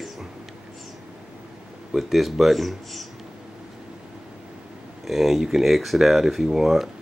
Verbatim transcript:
with this button, and you can exit out if you want.